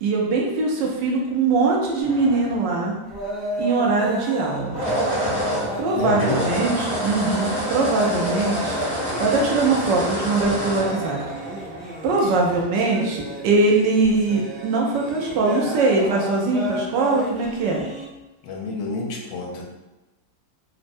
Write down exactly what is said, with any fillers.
E eu bem vi o seu filho com um monte de menino lá, em horário de aula. Provavelmente, provavelmente, vou até tirar uma foto, vou te mandar pelo WhatsApp. Provavelmente, ele não foi para a escola, não sei, ele vai sozinho para a escola, como é que é? Amigo, nem te conta.